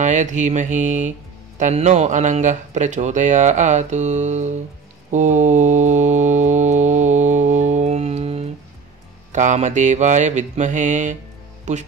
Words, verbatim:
धीमहि तन्नो अनंगः प्रचोदयात्। ओम कामदेवाय विद्महे